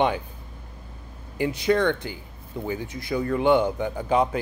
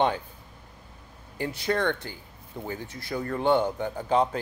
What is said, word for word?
life. In charity, the way that you show your love, that agape